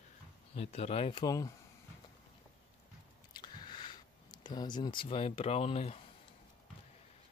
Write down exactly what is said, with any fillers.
mit der Reifung. Da sind zwei braune